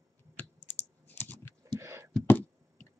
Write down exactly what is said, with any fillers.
(no speech)